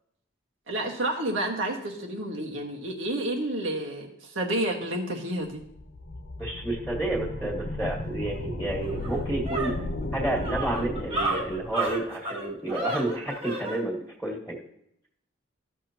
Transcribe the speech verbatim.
لا اشرح لي بقى، انت عايز تشتريهم ليه؟ يعني ايه ايه ايه ال- السادية اللي انت فيها دي؟ مش مش سادية، بس بس يعني يعني ممكن يكون حاجة نابعة من ال- اللي هو ايه، عشان يبقى الواحد متحكم تماما في كل حاجة.